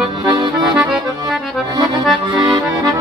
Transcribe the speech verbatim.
(no speech)